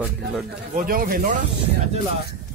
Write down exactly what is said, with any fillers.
ਲੱਗ ਲੱਗ ਉਹ ਜੋ ਫੇਲੋ ਨਾ ਇੱਥੇ ਲਾ